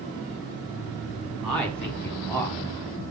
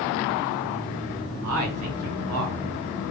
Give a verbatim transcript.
I think you are.